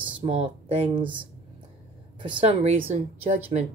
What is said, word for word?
small things. For some reason, judgment